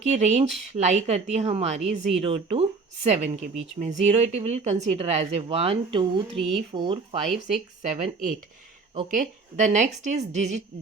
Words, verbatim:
की रेंज लाई करती है हमारी ज़ीरो टू सेवन के बीच में। Zero it will consider as a one two three four five six seven eight. Okay, the next is digit